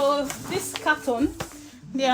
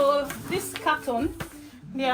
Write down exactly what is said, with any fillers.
So this carton,